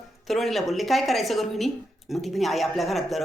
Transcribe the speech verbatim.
तर रोहिणीला बोलले काय करायचं गं रोहिणी? मग ती म्हणे आई आपल्या घरात तर